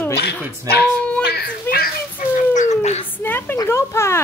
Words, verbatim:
Baby food snacks. Oh, it's baby food. Snap and go pop.